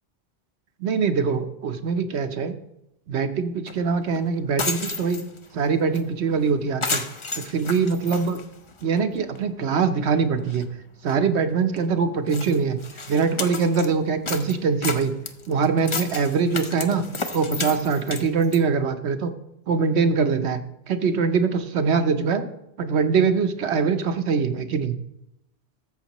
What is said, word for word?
नहीं नहीं, देखो उसमें भी कैच है। बैटिंग पिच के अलावा क्या है ना कि बैटिंग पिच तो भाई सारी बैटिंग पिच वाली होती है आजकल। तो फिर भी मतलब ये है ना कि अपने क्लास दिखानी पड़ती है। सारे बैट्समैन के अंदर वो पोटेंशियल नहीं है। विराट कोहली के अंदर देखो क्या कंसिस्टेंसी है भाई। वो हर मैच में एवरेज उसका है ना, तो पचास साठ का टी ट्वेंटी में अगर बात करें तो वो मेंटेन कर लेता है। खैर टी ट्वेंटी में तो संन्यास दे चुका है, बट वनडे में भी उसका एवरेज काफी सही है है कि नहीं?